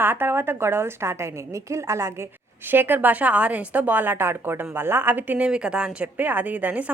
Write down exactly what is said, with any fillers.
ఆ తర్వాత గొడవలు స్టార్ట్ అయినాయి. నిఖిల్ అలాగే శేఖర్ భాష ఆరెంజ్తో బాల్ ఆట ఆడుకోవడం వల్ల అవి తినేవి కదా అని చెప్పి అది ఇదని